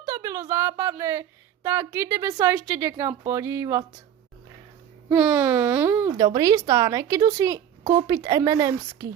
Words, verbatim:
to bylo zábavné. Tak jdeme se ještě někam podívat. Hmm, dobrý stánek, jdu si koupit em end emsky.